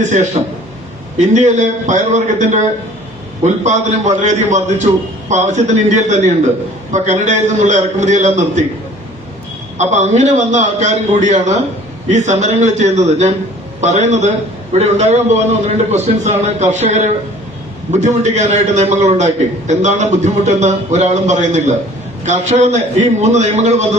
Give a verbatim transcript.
ശേഷം ഇന്ത്യയിലെ പയർവർഗത്തിന്റെ ഉൽപാദനം വളരെയധികം വർദ്ധിച്ചു. ഇപ്പൊ ആവശ്യത്തിന് ഇന്ത്യയിൽ തന്നെയുണ്ട്. ഇപ്പൊ കാനഡയിൽ നിന്നുള്ള ഇറക്കുമതിയെല്ലാം നിർത്തി. അപ്പൊ അങ്ങനെ വന്ന ആൾക്കാരും കൂടിയാണ് ഈ സമരങ്ങൾ ചെയ്യുന്നത്. ഞാൻ പറയുന്നത് ഇവിടെ ഉണ്ടാകാൻ പോകുന്ന ഒന്ന് രണ്ട് ക്വസ്റ്റ്യൻസ് ആണ്. കർഷകരെ ബുദ്ധിമുട്ടിക്കാനായിട്ട് നിയമങ്ങൾ ഉണ്ടാക്കി. എന്താണ് ബുദ്ധിമുട്ടെന്ന് ഒരാളും പറയുന്നില്ല. കർഷക ഈ മൂന്ന് നിയമങ്ങൾ വന്നത്